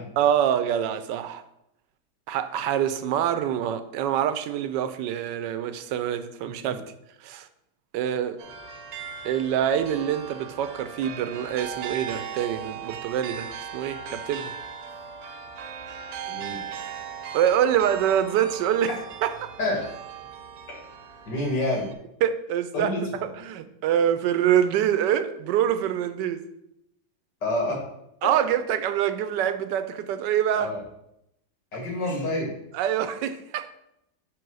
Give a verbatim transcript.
اه جدع صح. ح- حارس مرمى انا ما اعرفش مين اللي بيقف ل- لمانشستر يونايتد فمش هفتي. آه، اللعيب اللي انت بتفكر فيه برن... آه، اسمه ايه ده التاني البرتغالي ده اسمه ايه كابتنهم؟ مين؟ قول لي بقى ده ما تزيدش قول لي. مين يعني؟ قول استنى. لي. آه، فرنانديز ايه برونو فرنانديز. اه. اه جبتك قبل ما تجيب اللعيب بتاعتك كنت هتقول ايه بقى؟ اه، اكيد فان دايك. ايوه.